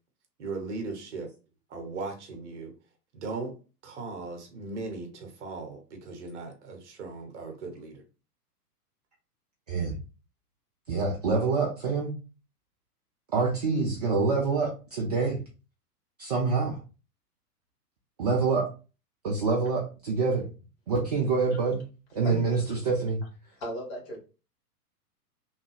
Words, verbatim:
Your leadership are watching you. Don't cause many to fall because you're not a strong or a good leader. And yeah, level up, fam. R T is going to level up today somehow. Level up. Let's level up together. Joaquin, go ahead, bud. And then Minister Stephanie. I love that church.